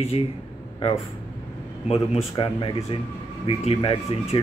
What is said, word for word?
of Madhu Muskan magazine, weekly magazine.